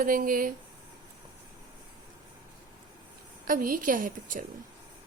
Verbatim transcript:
देंगे। अब ये क्या है पिक्चर में,